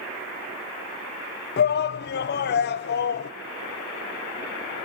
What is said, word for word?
Open your heart, asshole.